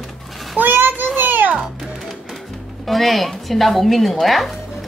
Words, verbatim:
보여주세요. 너네 지금 나 못 믿는 거야?